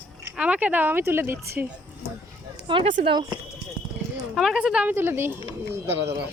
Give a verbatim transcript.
আমাকে দাও, আমি তুলে দিচ্ছি। আমার কাছে দাও, আমার কাছে দাও, আমি তুলে দিই। দাঁড়া দাঁড়া